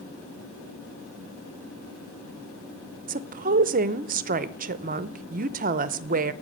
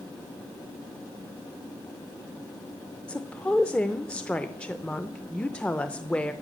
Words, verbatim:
Supposing, Striped Chipmunk, you tell us where